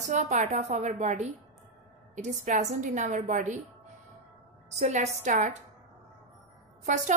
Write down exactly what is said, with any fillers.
also a part of our body. It is present in our body. So let's start. First of